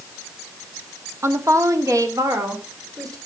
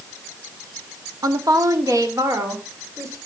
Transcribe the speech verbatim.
On the following day, Varro